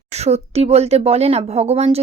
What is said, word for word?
সত্যি বলতে বলে না, ভগবান